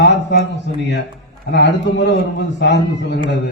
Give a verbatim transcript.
Sir சார்னு சொன்னீங்க, ஆனா அடுத்த முறை வரும்போது சார்னு சொல்லக்கூடாது.